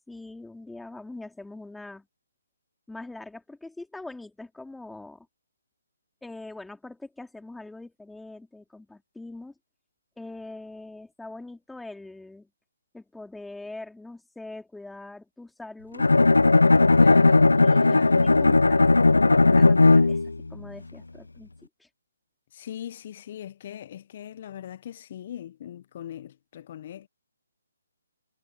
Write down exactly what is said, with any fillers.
Sí, un día vamos y hacemos una más larga, porque sí está bonito, es como, eh, bueno, aparte que hacemos algo diferente, compartimos, eh, está bonito el, el poder, no sé, cuidar tu salud y también conectar con la naturaleza, así como decías tú al principio. Sí, sí, sí, es que, es que la verdad que sí, mm, cone- reconecta